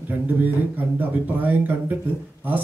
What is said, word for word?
രണ്ടുപേര് കണ്ട് അഭിപ്രായം കണ്ടിട്ട് ആ